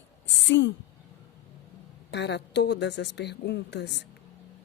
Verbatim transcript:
sim para todas as perguntas